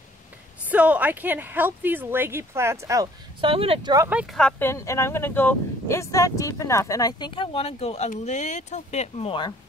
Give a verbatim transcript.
so I can help these leggy plants out. So I'm going to drop my cup in and I'm going to go, is that deep enough? And I think I want to go a little bit more.